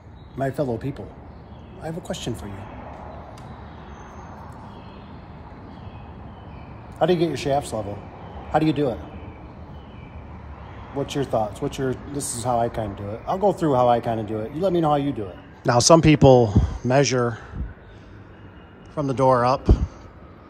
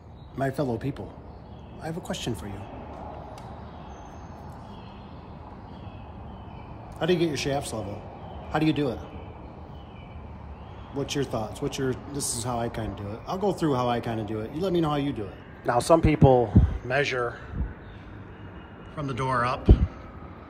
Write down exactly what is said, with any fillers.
My fellow people, I have a question for you. How do you get your shafts level? How do you do it? What's your thoughts? What's your, this is how I kind of do it. I'll go through how I kind of do it. You let me know how you do it. Now, some people measure from the door up